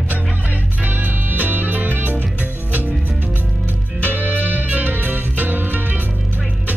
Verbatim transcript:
(no speech)